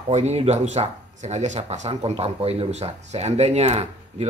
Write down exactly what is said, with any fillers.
Poin ini udah rusak, sengaja saya pasang kontak poinnya rusak. Seandainya di